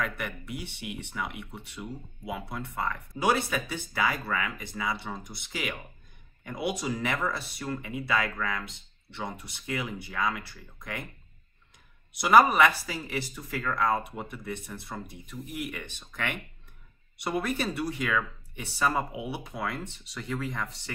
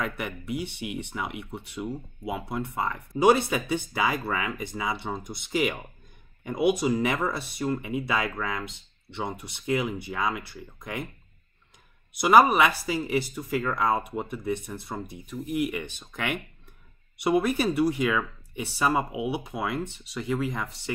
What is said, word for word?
Write that B C is now equal to one point five. Notice that this diagram is not drawn to scale. And also never assume any diagrams drawn to scale in geometry, okay? So now the last thing is to figure out what the distance from D to E is, okay? So what we can do here is sum up all the points. So here we have six